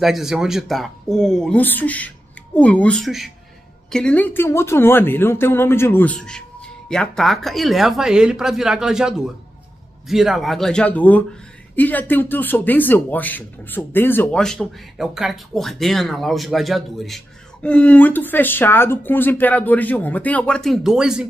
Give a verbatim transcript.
Dá dizer onde está o Lúcius, o Lúcius, que ele nem tem um outro nome, ele não tem o nome de Lúcius, e ataca e leva ele para virar gladiador. Vira lá gladiador, e já tem o seu Denzel Washington. O seu Denzel Washington é o cara que coordena lá os gladiadores. Muito fechado com os imperadores de Roma. Tem, agora tem dois,